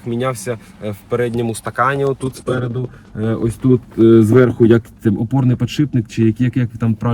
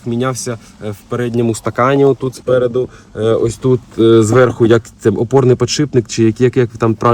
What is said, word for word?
Мінявся в передньому стакані, отут спереду, ось тут зверху, як це опорний підшипник, чи як, як, як там правильно